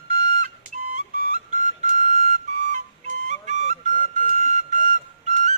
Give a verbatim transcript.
(no speech)